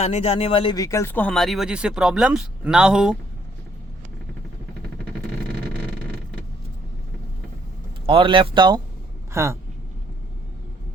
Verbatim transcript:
आने जाने वाले व्हीकल्स को हमारी वजह से प्रॉब्लम्स ना हो। और लेफ्ट आओ। हाँ,